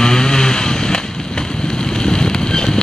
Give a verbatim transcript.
(no speech)